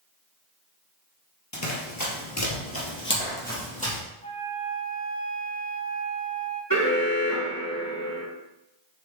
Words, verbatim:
(no speech)